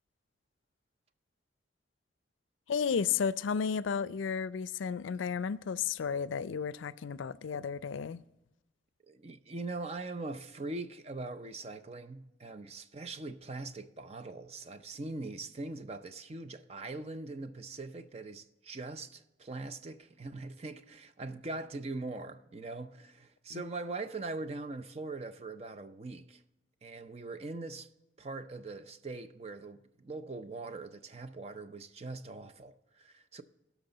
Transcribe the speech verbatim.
Hey, so tell me about your recent environmental story that you were talking about the other day. Y- You know, I am a freak about recycling, um, especially plastic bottles. I've seen these things about this huge island in the Pacific that is just plastic, and I think I've got to do more, you know? So my wife and I were down in Florida for about a week, and we were in this part of the state where the local water, the tap water, was just awful. So